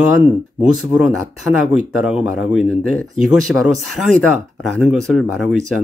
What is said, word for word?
그러한 모습으로 나타나고 있다라고 말하고 있는데 이것이 바로 사랑이다 라는 것을 말하고 있지 않습니까?